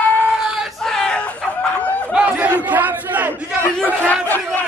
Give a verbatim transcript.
Did you capture that? Did you capture that?